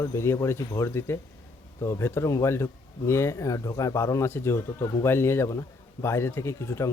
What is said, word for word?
বেরিয়ে পড়েছি ভোট দিতে। তো ভেতরে মোবাইল ঢুক নিয়ে ঢোকার বারণ আছে যেহেতু, তো মোবাইল নিয়ে যাব না, বাইরে থেকে কিছুটা